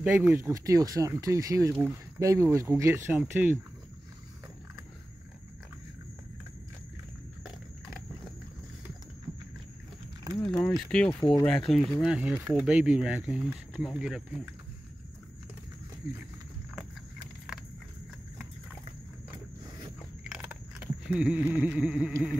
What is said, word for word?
Baby was gonna steal something too. She was gonna, baby was gonna get some too. There's only still four raccoons around here, four baby raccoons. Come on, get up here.